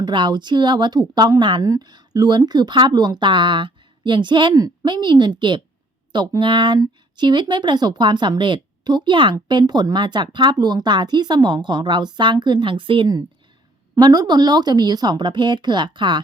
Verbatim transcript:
เราเชื่อว่าถูกต้องนั้นล้วนคือภาพลวงตาอย่างเช่นไม่มีเงินเก็บตกงานชีวิตไม่ประสบความสำเร็จทุกอย่างเป็นผลมาจากภาพลวงตาที่สมองของเราสร้างขึ้นทั้งสิ้นมนุษย์บนโลกจะมีอยู่สองประเภทค่ะ